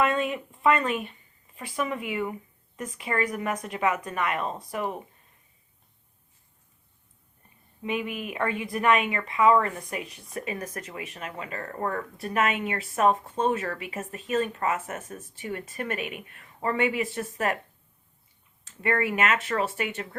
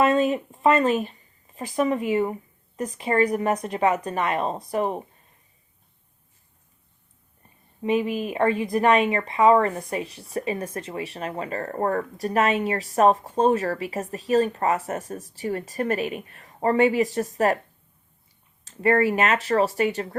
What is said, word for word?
Finally, finally, for some of you, this carries a message about denial. So maybe are you denying your power in the in the situation, I wonder, or denying your self-closure because the healing process is too intimidating, or maybe it's just that very natural stage of grief